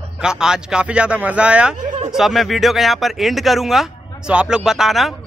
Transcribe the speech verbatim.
का, आज काफी ज्यादा मजा आया। सो अब मैं वीडियो का यहाँ पर एंड करूंगा। सो आप लोग बताना